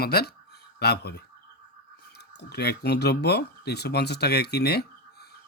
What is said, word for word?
আমাদের লাভ হবে। কোনো দ্রব্য তিনশো পঞ্চাশ টাকায় কিনে